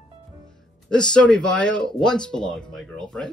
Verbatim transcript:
This Sony Vaio once belonged to my girlfriend.